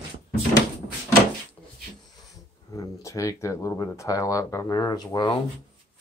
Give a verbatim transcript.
And take that little bit of tile out down there as well.